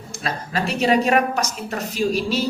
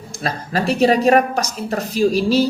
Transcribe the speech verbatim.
Nah, nanti kira-kira pas interview ini